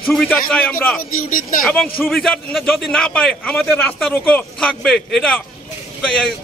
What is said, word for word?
সুবিধা চাই আমরা, এবং সুবিধা যদি না পাই আমাদের রাস্তা রোকো থাকবে। এটা